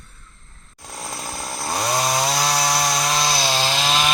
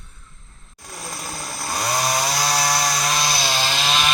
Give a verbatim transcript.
(no speech)